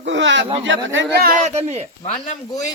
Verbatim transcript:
બીજા બધા આયા તમે મારું નામ ગોહિલ